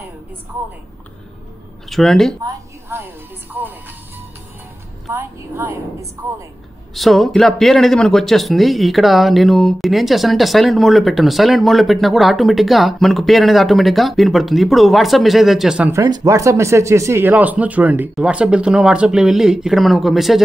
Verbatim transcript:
చూడండి. సో ఇలా పేరు అనేది మనకు వచ్చేస్తుంది. ఇక్కడ నేను దీన్ని ఏం చేస్తానంటే సైలెంట్ మోడ్ లో పెట్టాను. సైలెంట్ మోడ్ లో పెట్టినా కూడా ఆటోమేటిక్ గా మనకు పేరు అనేది ఆటోమేటిక్ గా వినపడుతుంది. ఇప్పుడు వాట్సాప్ మెసేజ్ చేస్తాను ఫ్రెండ్స్. వాట్సాప్ మెసేజ్ చేసి ఎలా వస్తుందో చూడండి. వాట్సాప్ వెళ్తున్నాం, వాట్సాప్ లో వెళ్ళి ఇక్కడ మనం ఒక మెసేజ్